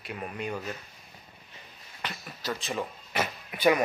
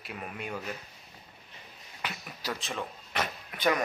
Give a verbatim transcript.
की मम्मी वगैरह। तो चलो चलो